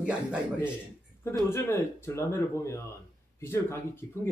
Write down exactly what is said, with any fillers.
게 아니다 이 말이지. 네. 근데 요즘에 전람회를 보면 비주얼 각이 깊은 게